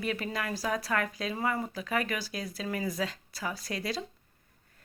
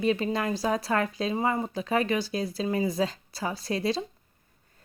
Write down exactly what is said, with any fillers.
Birbirinden güzel tariflerim var. Mutlaka göz gezdirmenizi tavsiye ederim.